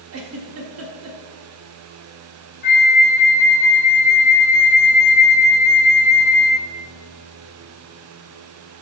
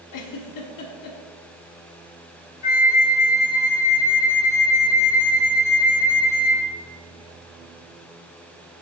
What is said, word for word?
(no speech)